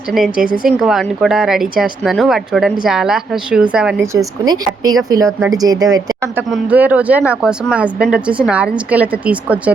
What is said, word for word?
నేను చేసేసి ఇంకా వాడిని కూడా రెడీ చేస్తున్నాను. వాడు చూడండి చాలా షూస్ అవన్నీ చూసుకుని హ్యాపీగా ఫీల్ అవుతున్నాడు జయదేవ్ అయితే. అంతకు ముందు రోజే నా కోసం మా హస్బెండ్ వచ్చేసి నారింజ కాయలు అయితే తీసుకొచ్చారు.